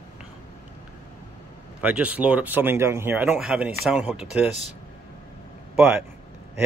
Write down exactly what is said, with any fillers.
If I just load up something down here, I don't have any sound hooked up to this, but